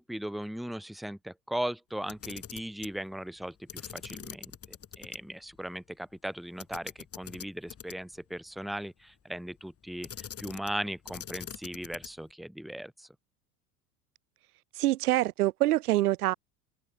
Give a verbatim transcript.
dove ognuno si sente accolto, anche i litigi vengono risolti più facilmente e mi è sicuramente capitato di notare che condividere esperienze personali rende tutti più umani e comprensivi verso chi è diverso. Sì, certo, quello che hai notato